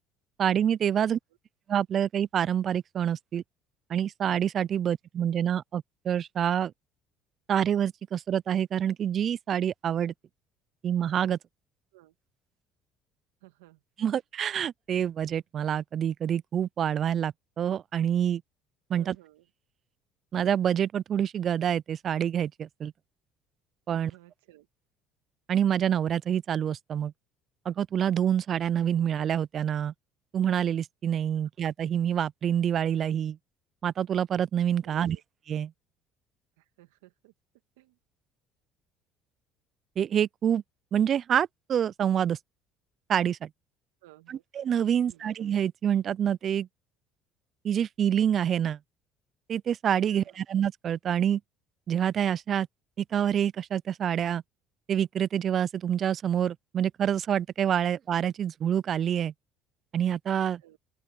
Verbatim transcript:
साडी मी तेव्हाच घालते जेव्हा आपल्याला काही पारंपरिक सण असतील आणि साडीसाठी बजेट म्हणजे ना अक्षरशः तारेवरची कसरत आहे. कारण की जी साडी आवडते ती महागच असते. हं. मग ते बजेट मला कधी-कधी खूप वाढवायला लागतं आणि म्हणतात हं, ना, हं. की माझ्या बजेटवर थोडीशी गदा येते साडी घ्यायची असेल तर. पण अच्छा. आणि माझ्या नवऱ्याचंही चालू असतं मग, "अगं तुला दोन साड्या नवीन मिळाल्या होत्या ना, तू म्हणालेलीस की नाही, की आता ही मी वापरीन दिवाळीलाही. मग आता तुला परत नवीन का घ्यायची आहे?" हे हे खूप म्हणजे हाच अ, संवाद असतो साडीसाठी. हं, पण हं. ते नवीन हं. साडी घ्यायची म्हणतात ना, ते एक ती जी फीलिंग आहे ना, ते ते साडी हं. घेणाऱ्यांनाच कळतं आणि जेव्हा त्या अशा एकावर एक अशा त्या साड्या, ते विक्रेते जेव्हा असे तुमच्या समोर म्हणजे खरंच असं वाटतं काय वाळ्या वाऱ्याची झुळूक आली आहे आणि आता हं.